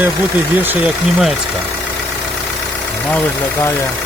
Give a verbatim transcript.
бути гірше, як німецька. Вона виглядає